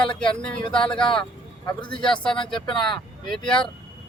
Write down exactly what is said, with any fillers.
వాళ్ళకి అన్ని విధాలుగా అభివృద్ధి చేస్తానని చెప్పిన కేటీఆర్